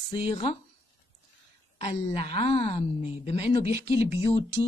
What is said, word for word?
الصيغة العامة، بما إنه بيحكي البيوتي